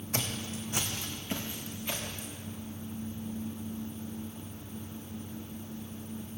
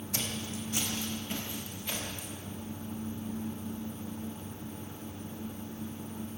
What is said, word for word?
(no speech)